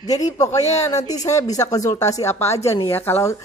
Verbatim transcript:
Jadi pokoknya nanti saya bisa konsultasi apa aja nih ya. Kalau